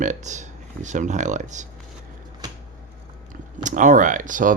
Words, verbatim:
eighty-seven highlights. All right, so